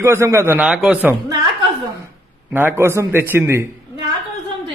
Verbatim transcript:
కోసం కదా, నా కోసం నా కోసం నా కోసం తెచ్చింది.